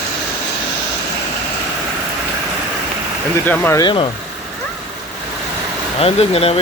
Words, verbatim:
എന്തിട്ടാ മഴയാണോ? അതെന്ത് ഇങ്ങനെ